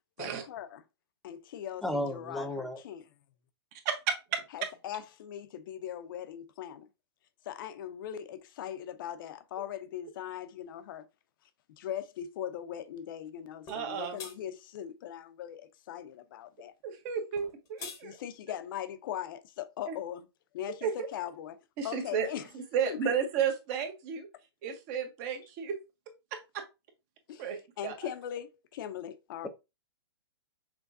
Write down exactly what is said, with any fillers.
her and T L C Oh Gerard, her Lord. king, has asked me to be their wedding planner. So I am really excited about that. I've already designed, you know, her dress before the wedding day, you know, so I'm Uh working on his suit, but I'm really excited about that. You see, she got mighty quiet, so uh-oh, now she's a cowboy. She said, Okay. she said, but it says thank you. It said thank you. Praise And God. Kimberly, Kimberly, uh,